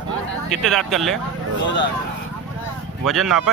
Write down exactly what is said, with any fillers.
कितने दांत कर ले? दो दांत। वजन नापा?